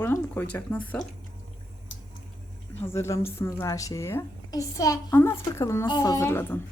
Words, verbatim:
Oradan mı koyacak? Nasıl? Hazırlamışsınız her şeyi. İşte. Anlat bakalım nasıl e, hazırladın?